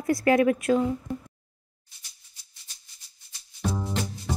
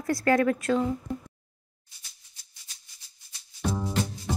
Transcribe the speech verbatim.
हाफिज़ प्यारे बच्चों।